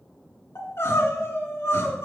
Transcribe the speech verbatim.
(no speech)